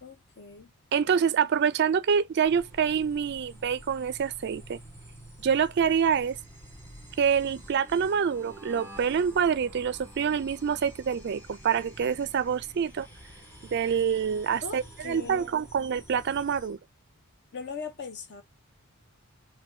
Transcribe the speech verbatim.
Ok. Entonces, aprovechando que ya yo freí mi bacon en ese aceite, yo lo que haría es que el plátano maduro lo pelo en cuadrito y lo sofrío en el mismo aceite del bacon para que quede ese saborcito del aceite Ok. del bacon con el plátano maduro. No lo había pensado.